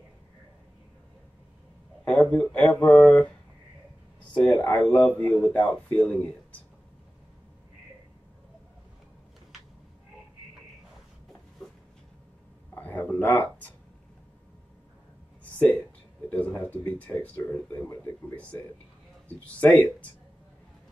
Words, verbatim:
Have you ever said, I love you without feeling it? I have not said. It doesn't have to be text or anything, but it can be said. Did you say it?